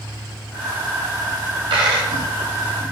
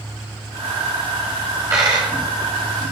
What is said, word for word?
(no speech)